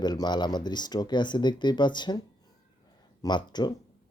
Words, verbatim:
মাল আমাদের স্টকে আছে দেখতেই পাচ্ছেন মাত্র